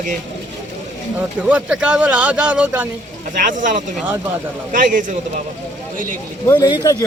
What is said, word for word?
रोजचं काय बरं आज आलो होता आम्ही. अच्छा आजच आला तुम्ही? आज बाजारला. काय घ्यायचं होतं बाबा?